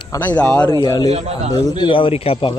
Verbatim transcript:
ஆனால் இது ஆறு ஏழு அந்த இதுக்கு வியாபாரி கேட்பாங்க.